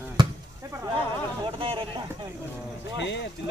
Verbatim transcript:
छोड़ दे